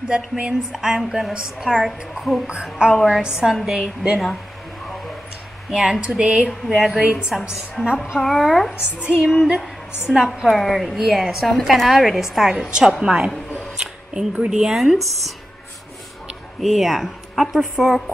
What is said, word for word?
That means I'm gonna start cook our Sunday dinner. Yeah, and today we are going to eat some snapper, steamed snapper. Yeah, so I'm gonna already start to chop my ingredients. Yeah, I prefer